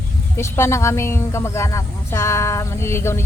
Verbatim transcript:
Fish pa ng aming kamag-anak sa manliligaw ni